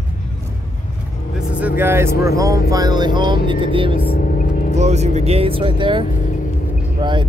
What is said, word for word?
This is it, guys. We're home, finally home. Nicodemus closing the gates right there. Right